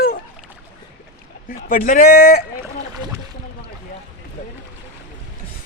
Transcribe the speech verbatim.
पडलं रे.